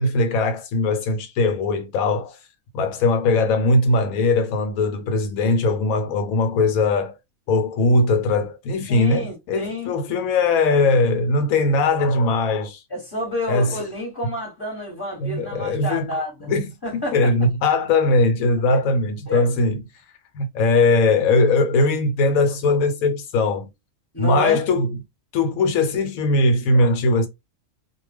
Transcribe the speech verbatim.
Eu falei, caraca, esse filme vai ser um de terror e tal. Vai ser uma pegada muito maneira, falando do, do presidente, alguma, alguma coisa oculta, tra... enfim, né? Tem, Esse- O tem. filme é... não tem nada demais. É sobre É, o, o s- Lincoln matando o vampiro na é, machadada. exatamente, exatamente. Então, assim, é, eu, eu eu entendo a sua decepção. Não Mas é? tu, tu curte assim filme, filme antigo?